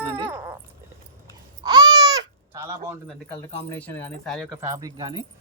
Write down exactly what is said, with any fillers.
వస్తుందండి. చాలా బాగుంటుందండి కలర్ కాంబినేషన్ కానీ శారీ యొక్క ఫ్యాబ్రిక్ కానీ